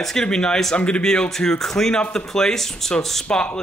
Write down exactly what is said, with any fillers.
It's gonna be nice. I'm gonna be able to clean up the place so it's spotless.